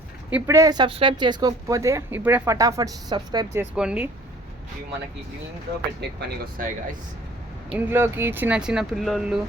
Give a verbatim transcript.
ఇప్పుడే సబ్స్క్రైబ్ చేసుకోకపోతే ఇప్పుడే ఫటాఫట్ సబ్స్క్రైబ్ చేసుకోండి. ఇవి మనకి ఇంట్లో పెట్టే పనికి వస్తాయి గాయ్స్. ఇంట్లోకి చిన్న చిన్న పిల్లోళ్ళు